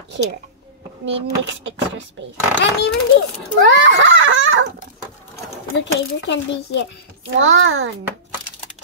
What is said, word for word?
Here. It makes extra space. And even these. Wow! Okay, this can be here. So, one.